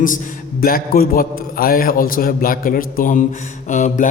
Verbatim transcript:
black को भी बहुत, आई ऑल्सो है ब्लैक कलर, तो हम ब्लैक